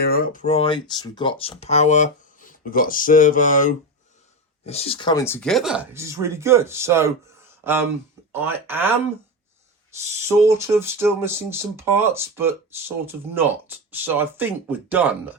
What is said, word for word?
uprights, we've got some power, we've got a servo. This is coming together. This is really good. So um, I am sort of still missing some parts, but sort of not. So I think we're done.